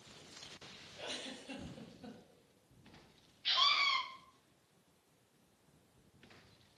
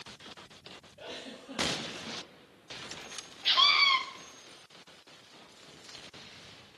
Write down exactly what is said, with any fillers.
(no speech)